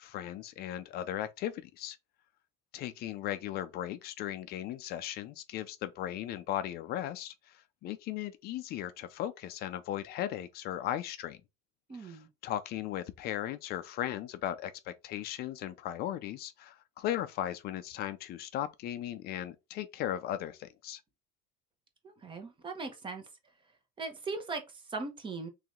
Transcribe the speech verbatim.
friends, and other activities. Taking regular breaks during gaming sessions gives the brain and body a rest, making it easier to focus and avoid headaches or eye strain. Hmm. Talking with parents or friends about expectations and priorities clarifies when it's time to stop gaming and take care of other things. Okay, that makes sense. It seems like some teams